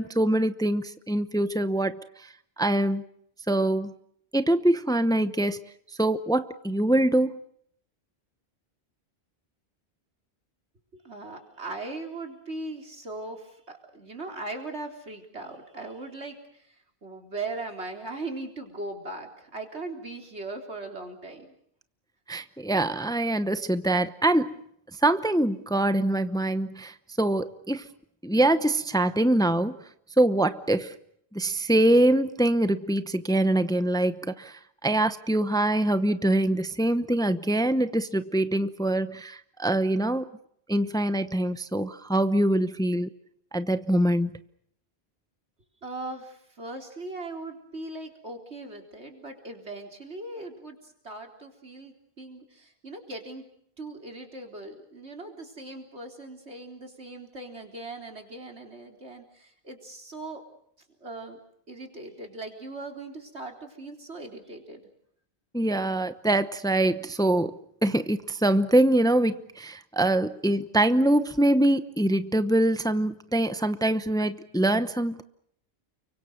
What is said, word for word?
so many things in future what I am. So it would be fun, I guess. So what you will do? Uh, I would be so, f- uh, you know, I would have freaked out. I would like, where am I? I need to go back. I can't be here for a long time. Yeah, I understood that. And something got in my mind. So, if we are just chatting now, so what if the same thing repeats again and again? Like, uh, I asked you, hi, how you doing? The same thing again, it is repeating for, uh, you know, infinite times. So, how you will feel at that moment? Uh, firstly, I would be like okay with it, but eventually it would start to feel being, you know, getting too irritable. You know, the same person saying the same thing again and again and again. It's so uh, irritated. Like you are going to start to feel so irritated. Yeah, that's right. So it's something, you know, we uh, i- time loops may be irritable. Sometimes, sometimes we might learn something.